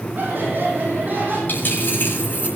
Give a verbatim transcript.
(no speech)